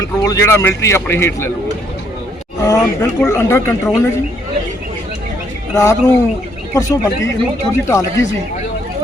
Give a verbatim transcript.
Control ਜਿਹੜਾ military ਆਪਣੇ ਹੇਠ ਲੈ ਲਓ। ਬਿਲਕੁਲ ਅੰਡਰ ਕੰਟਰੋਲ ਹੈ ਜੀ। ਰਾਤ ਨੂੰ ਪਰਸੋਂ ਬਲਕਿ ਇਹਨੂੰ ਥੋੜੀ ਢਾਹ ਲੱਗੀ ਸੀ